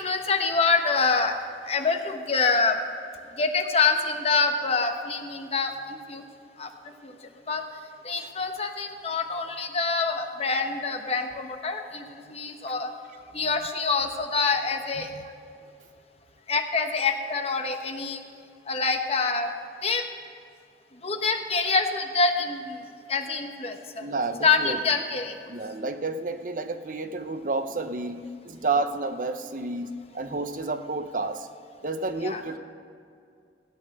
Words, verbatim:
Influencer, you are uh, able to uh, get a chance in the uh, film in the in future after future, because the influencer is not only the brand uh, brand promoter, it is he is uh, he or she also the as a act as a actor or a, any uh, like uh, they do their careers with their in, as an influencer, Nah, starting definitely. their career. Yeah, like definitely like a creator who drops a reel, stars in a web series, and hosts a broadcast. That's the new Yeah.